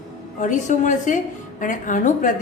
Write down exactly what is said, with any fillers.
અરીસો મળશે અને આનું પ્રદીપ